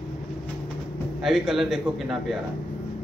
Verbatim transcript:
ਇਹ ਵੀ ਕਲਰ ਦੇਖੋ ਕਿੰਨਾ ਪਿਆਰਾ।